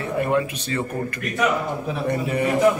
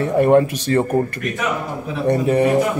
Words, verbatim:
I want to see your call today. And uh,